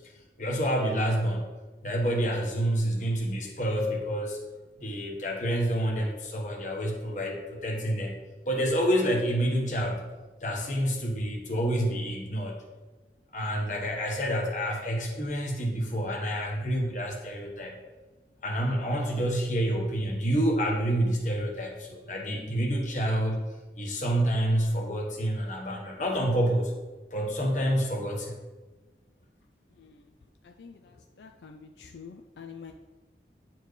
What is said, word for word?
We also have the last born that everybody assumes is going to be spoiled because the, their parents don't want them to suffer. They're always provide protecting them. But there's always like a middle child that seems to be to always be ignored. And like I, I said that I have experienced it before and I agree with that stereotype. And I'm, I want to just hear your opinion. Do you agree with the stereotype? So that the individual child is sometimes forgotten and abandoned, not on purpose, but sometimes forgotten. Mm, I think that's, that can be true, and it might